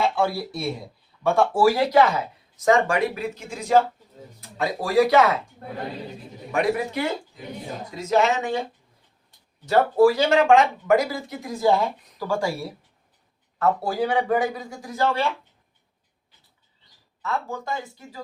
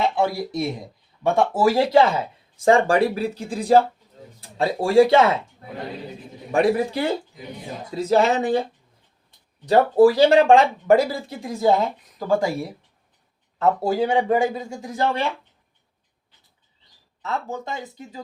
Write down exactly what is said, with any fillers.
और ये ए है। बता ओ ये क्या है सर? बड़ी वृत्त की त्रिज्या। अरे ओ ये क्या है? बड़ी वृत्त की त्रिज्या है या नहीं है? जब ओ ये मेरा बड़ा बड़ी वृत्त की त्रिज्या है तो बताइए, अब ओ ये मेरा बड़े वृत्त की त्रिज्या हो गया। आप बोलता है इसकी जो